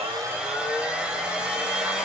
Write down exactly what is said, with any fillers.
(no speech)